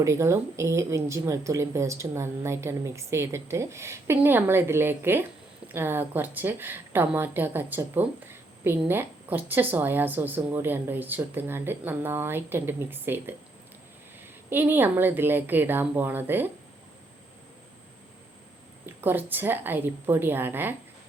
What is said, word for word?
പൊടികളും ഈ ഇഞ്ചി വെളുത്തുള്ളിയും പേസ്റ്റും നന്നായിട്ടാണ് മിക്സ് ചെയ്തിട്ട് പിന്നെ നമ്മൾ ഇതിലേക്ക് കുറച്ച് ടൊമാറ്റോ കച്ചപ്പും പിന്നെ കുറച്ച് സോയാ സോസും കൂടി ഉണ്ട് ഒഴിച്ചു കൊടുത്തുകൊണ്ട് നന്നായിട്ടുണ്ട് മിക്സ് ചെയ്ത് ഇനി നമ്മൾ ഇതിലേക്ക് ഇടാൻ പോണത് കുറച്ച് അരിപ്പൊടിയാണ്